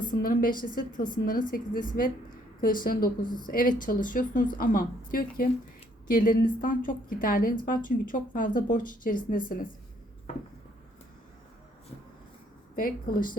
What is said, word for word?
tılsımların beşlisi, tılsımların sekizlisi ve kılıçların dokuzlusu. Evet çalışıyorsunuz ama diyor ki gelirlerinizden çok giderleriniz var. Çünkü çok fazla borç içerisindesiniz. Ve kılıçların